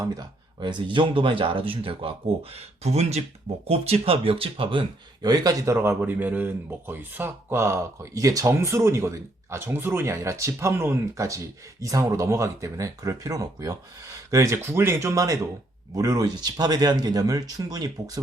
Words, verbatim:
합니다. 그래서 이 정도만 이제 알아두시면 될 것 같고, 부분집, 뭐 곱집합, 역집합은 여기까지 들어가 버리면은 뭐 거의 수학과 거의 이게 정수론이거든요. 아, 정수론이 아니라 집합론까지 이상으로 넘어가기 때문에 그럴 필요는 없고요. 그래서 이제 구글링 좀만 해도 무료로 이제 집합에 대한 개념을 충분히 복습